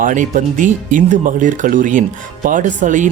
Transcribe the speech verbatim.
ஆனைப்பந்தி இந்து மகளிர் கல்லூரியின் பாடசாலையின்